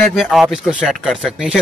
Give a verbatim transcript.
में आप इसको सेट कर सकते हैं।